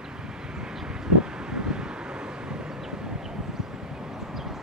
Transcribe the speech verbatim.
(no speech)